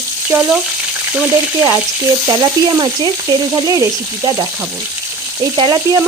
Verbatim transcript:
চলো তোমাদেরকে আজকে তেলাপিয়া মাছের তেল ঝালের রেসিপিটা দেখাবো। এই তেলাপিয়া